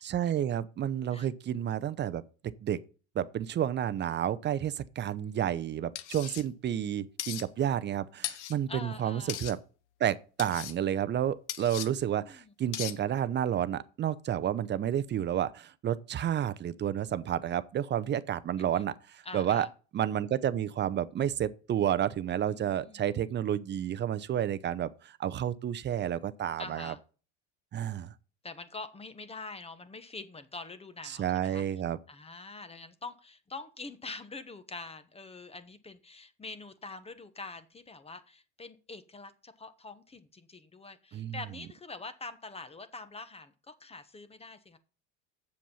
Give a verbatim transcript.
ใช่ครับมันเราเคยกินมาตั้งแต่แบบเด็กๆแบบเป็นช่วงหน้าหนาวใกล้เทศกาลใหญ่แบบช่วงสิ้นปีกินกับญาติเงี้ยครับมันเอเป็นความรู้สึกที่อแบบแตกต่างกันเลยครับแล้วเรารู้สึกว่าๆอืมกินแกงกะด้านหน้าร้อนอะนอกจากว่ามันจะไม่ได้ฟีลแล้วอะรสชาติหรือตัวเนื้อสัมผัสอะครับด้วยความที่อากาศมันร้อนน่ะอาแบบว่าๆมันมันก็จะมีความแบบไม่เซ็ตตัวเนาะถึงแม้เราจะอืใช้เทคโนโลยีเข้ามาช่วยในการแบบเอาเข้าตู้แช่แล้วก็ตามอะฮะอะครับอาแต่มันก็ไม่ไม่ได้เนาะมันไม่ฟินเหมือนตอนฤดูหนาวใช่ใช่ไหมคะครับอาดังนั้นต้องต้องกินตามฤดูกาลเอออันนี้เป็นเมนูตามฤดูกาลที่แบบว่าเป็นเอกลักษณ์เฉพาะท้องถิ่นจริงๆด้วยอืแบบนี้ม คือแบบว่าตามตลาดหรือว่าตามร้านอาหารก็หาซื้อไม่ได้สิคะ